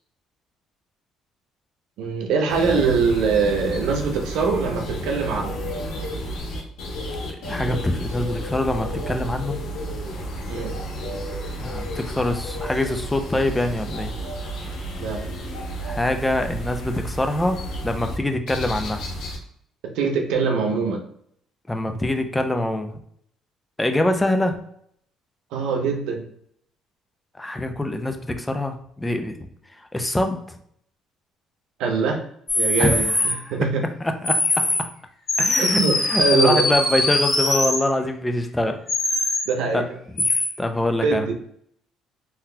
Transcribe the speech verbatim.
مم، ايه الحاجة اللي ال- الناس بتكسره لما بتتكلم عنه؟ حاجة بتك... الناس بتكسره لما بتتكلم عنه. مم، بتكسر الص- حاجز الصوت طيب يعني ولا ايه؟ لا. حاجة الناس بتكسرها لما بتيجي تتكلم عنها. بتيجي تتكلم عموما. لما بتيجي تتكلم عموما. إجابة سهلة. اه جدا. حاجة كل الناس بتكسرها ب... ب... الصمت. الله يا جامد. حلو الواحد ده. لما يشغل دماغه والله العظيم بيشتغل. ده حقيقي. طب هقول لك ادي. انا.